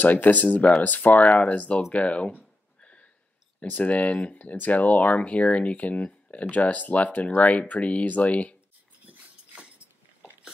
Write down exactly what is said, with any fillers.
like this is about as far out as they'll go. And so then it's got a little arm here, and you can adjust left and right pretty easily.